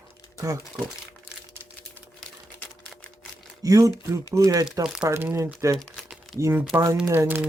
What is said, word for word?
하고 유튜브에서 봤는데 인반은